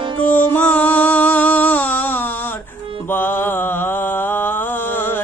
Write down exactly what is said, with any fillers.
তোমার বা